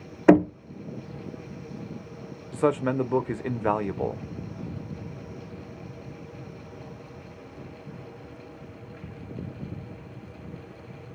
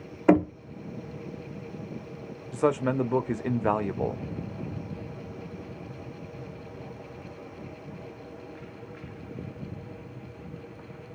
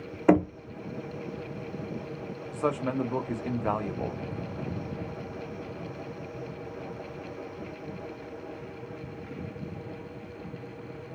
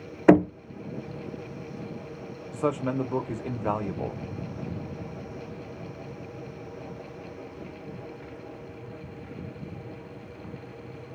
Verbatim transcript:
To such men the book is invaluable.